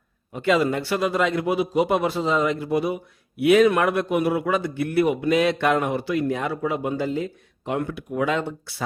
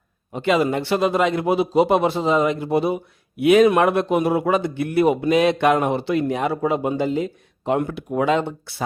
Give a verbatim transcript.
okay, ಅದು ನಗಿಸೋದಾದ್ರಾಗಿರ್ಬೋದು, ಕೋಪ ಬರ್ಸೋದಾಗಿರ್ಬೋದು, ಏನು ಮಾಡಬೇಕು ಅಂದ್ರೂ ಕೂಡ ಅದು ಗಿಲ್ಲಿ ಒಬ್ಬನೇ ಕಾರಣ ಹೊರತು ಇನ್ಯಾರು ಕೂಡ ಬಂದಲ್ಲಿ ಕಾಂಪಿಟ್ ಕೊಡೋದಕ್ಕೆ